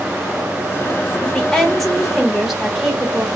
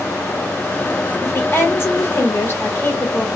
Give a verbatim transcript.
The end fingers are capable